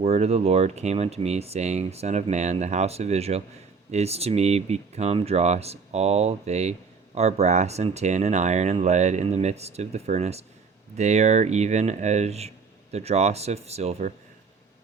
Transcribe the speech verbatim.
word of the Lord came unto me, saying, Son of man, the house of Israel is to me become dross. All they are brass and tin and iron and lead in the midst of the furnace. They are even as the dross of silver.